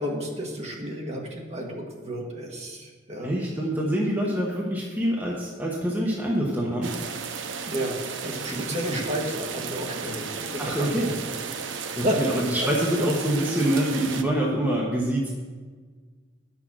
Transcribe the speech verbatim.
kommst, desto schwieriger, habe ich den Eindruck, wird es, ja. Echt? Dann dann sehen die Leute da wirklich viel als als persönlichen Angriff dann an? Ja, also speziell die Schweizer haben wir auch äh, Ach, okay. Okay, aber die Schweizer sind auch so 'n bisschen, ne, die die wollen ja auch immer gesiezt.